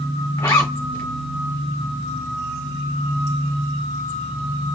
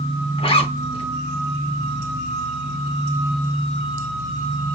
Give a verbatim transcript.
(no speech)